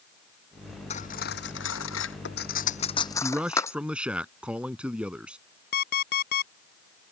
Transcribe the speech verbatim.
He rushed from the shack, calling to the others.